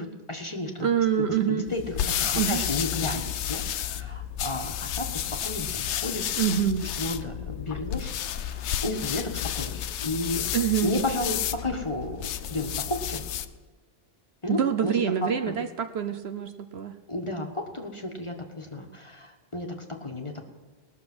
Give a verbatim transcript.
ощущение, что mm-hmm. не стоит их, он дальше не глянется. А шапку спокойно подходит, mm-hmm. надо берешь, не знаю, я так спокойно. И mm-hmm. мне, пожалуй, по кайфу делать покупки. Ну, было бы время, так, время, да, и спокойно, чтобы можно было. Да, как-то, в общем-то, я так не знаю. Мне так спокойнее, мне так